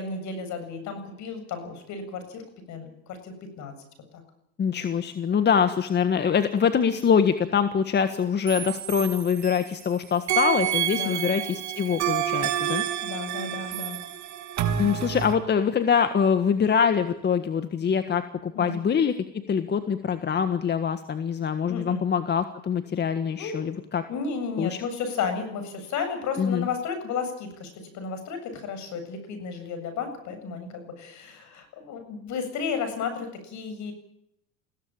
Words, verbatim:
недели за две. И там купил, там успели квартиру купить, наверно, квартир пятнадцать, вот так. Ничего себе. Ну да, слушай, наверно, э, эт в этом есть логика. Там, получается, уже достроено, вы выбираете из того, что осталось, а здесь Да. выбираете из всего, получается, да? Да-да-да-да. М, слушай, а вот, э, вы когда, э, выбирали в итоге, вот где, как покупать, были ли какие-то льготные программы для вас? Там, я не знаю, может быть, вам Мгм. помогал кто-то материально еще, или вот как Не не нет, мы получалось? всё сами, мы всё сами. Просто на Мгм. новостройку была скидка, что типа новостройка- это хорошо, это ликвидное жилье для банка, поэтому они как бы, вот, быстрее рассматривают такие